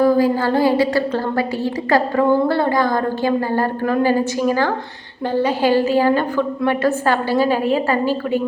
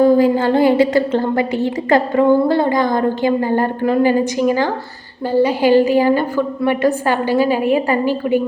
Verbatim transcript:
வேணாலும் எடுத்துக்கலாம். பட் இதுக்கப்புறம் உங்களோட ஆரோக்கியம் நல்லா இருக்கணும்னு நினச்சிங்கன்னா நல்ல ஹெல்த்தியான ஃபுட் மட்டும் சாப்பிடுங்க. நிறைய தண்ணி குடிங்க.